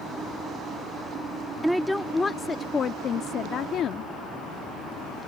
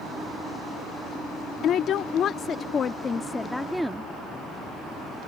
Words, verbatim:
And I don't want such horrid things said about him.